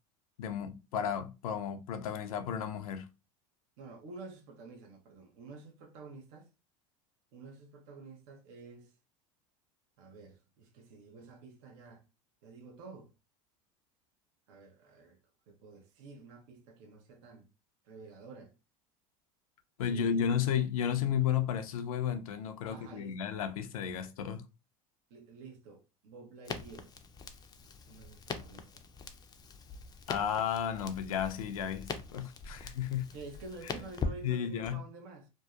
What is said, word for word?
de, mu- para, como protagonizada por una mujer. No, no, uno de sus protagonistas, no, perdón. Uno de sus protagonistas, uno de sus protagonistas es, a ver, es que si digo esa pista ya, ya digo todo. A ver, a ver, ¿qué puedo decir? Una pista que no sea tan reveladora. Pues yo, yo no Eh, soy, yo no soy muy bueno para estos juegos, entonces no creo que ajá, si listo. digas la pista digas todo. Li- listo. Bob Lightyear, uno de sus protagonistas. Ah, no, pues ya sí, ya dijiste todo. Que es que, es que no, no hay, no hay, Sí, no hay para ya. dónde más.